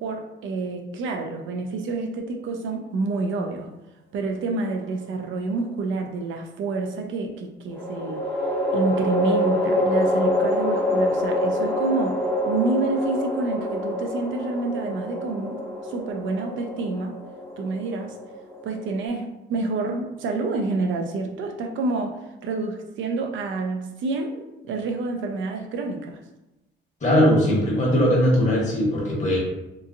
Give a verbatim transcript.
Por, eh, claro, los beneficios estéticos son muy obvios, pero el tema del desarrollo muscular, de la fuerza que, que, que se incrementa, la salud cardiovascular, o sea, eso es como un nivel físico en el que tú te sientes realmente, además de con súper buena autoestima, tú me dirás, pues tienes mejor salud en general, ¿cierto? Estás como reduciendo al cien el riesgo de enfermedades crónicas. Claro, siempre y cuando lo hagas natural, sí, porque puede